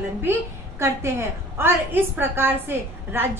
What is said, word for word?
भी करते हैं और इस प्रकार से राज्य